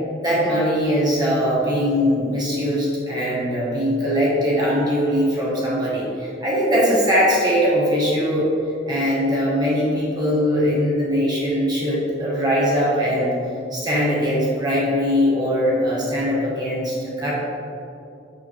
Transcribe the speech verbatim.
That money is uh, being misused and uh, being collected unduly from somebody. I think that's a sad state of issue, and uh, many people in the nation should rise up and stand against bribery or uh, stand up against corruption.